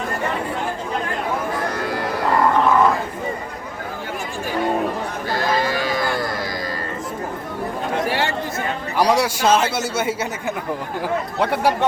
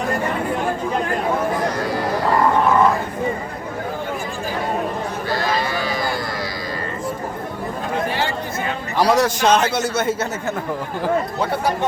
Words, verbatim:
আমাদের সাহেব আলী ভাই এখানে কেন?